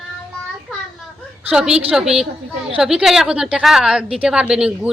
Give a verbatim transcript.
শফিক শফিক শফিক এখন টাকা দিতে পারবে না।